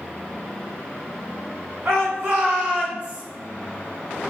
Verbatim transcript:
Advance!